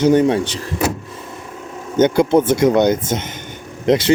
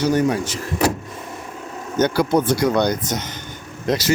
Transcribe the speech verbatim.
найменших. Як капот закривається. Якщо